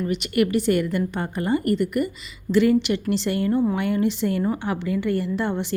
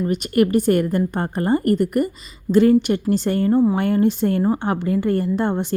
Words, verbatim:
Sandwich எப்படி செய்கிறதுன்னு பார்க்கலாம். இதுக்கு க்ரீன் சட்னி செய்யணும், மயோனீஸ் செய்யணும் அப்படின்ற எந்த அவசியம்